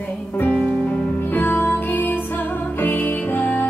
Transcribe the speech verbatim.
여기서 기다려